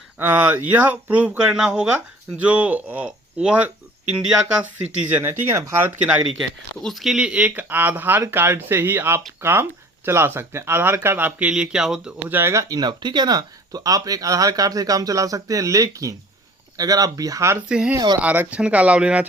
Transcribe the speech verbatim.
यह प्रूव करना होगा जो वह इंडिया का सिटीजन है, ठीक है ना, भारत के नागरिक है। तो उसके लिए एक आधार कार्ड से ही आप काम चला सकते हैं। आधार कार्ड आपके लिए क्या हो, हो जाएगा, इनफ, ठीक है ना। तो आप एक आधार कार्ड से काम चला सकते हैं। लेकिन अगर आप बिहार से हैं और आरक्षण का लाभ लेना